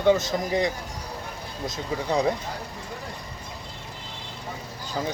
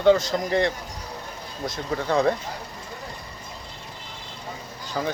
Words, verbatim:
তার সঙ্গে বসে ঘটাতে হবে।